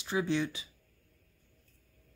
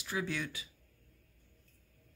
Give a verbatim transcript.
distribute